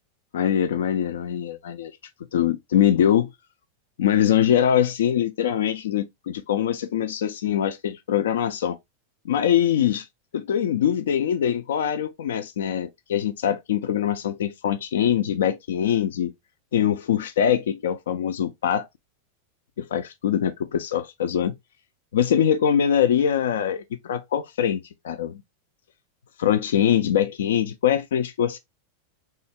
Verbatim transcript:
Maneiro, maneiro, maneiro, maneiro. Tipo, tu, tu me deu uma visão geral, assim, literalmente, do- de como você começou, assim, em lógica de programação. Mas eu estou em dúvida ainda em qual área eu começo, né? Porque a gente sabe que em programação tem front-end, back-end, tem o full stack, que é o famoso pato, que faz tudo, né? Porque o pessoal fica zoando. Você me recomendaria ir para qual frente, cara? Front-end, back-end? Qual é a frente que você...